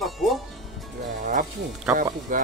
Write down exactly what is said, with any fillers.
Papo? Gapo. Gapo.